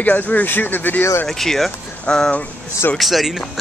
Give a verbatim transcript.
Hey guys, we're shooting a video at IKEA. Um, so exciting.